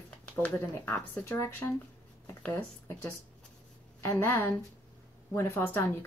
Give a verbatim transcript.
fold it in the opposite direction, like this, like just, and then when it falls down, you